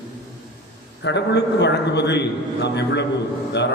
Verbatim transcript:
கடவுளுக்கு வழங்குவதில் நாம் எவ்வளவு தாராள